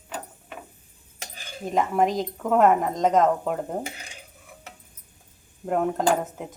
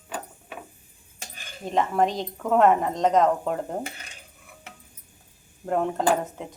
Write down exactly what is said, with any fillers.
ఇలా మరి ఎక్కువ నల్లగా అవ్వకూడదు, బ్రౌన్ కలర్ వస్తే